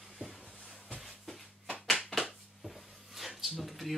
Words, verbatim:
It's another video.